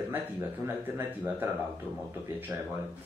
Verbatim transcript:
alternativa, che è un'alternativa tra l'altro molto piacevole.